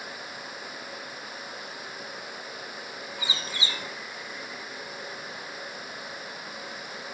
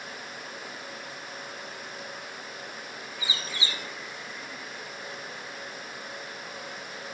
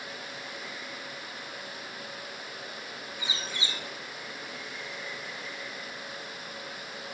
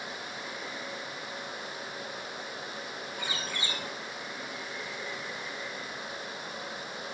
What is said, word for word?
(no speech)